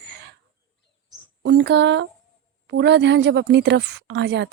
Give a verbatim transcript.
उनका पूरा ध्यान जब अपनी तरफ आ जाता